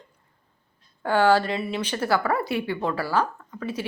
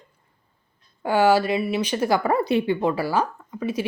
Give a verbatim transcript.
அது ரெண்டு நிமிஷத்துக்கு அப்புறம் திருப்பி போட்டுடலாம். அப்படி திருப்பி